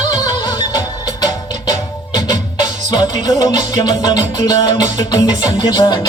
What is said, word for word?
స్వాతిలో ముఖ్యమంత ముద్దులా ముట్టుకుంది సంధ్యవాణి